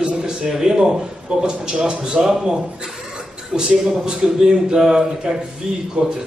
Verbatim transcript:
Zato, ker se vemo, pa pač počasno zapimo, osebno pa poskrbim, da nekako vi kot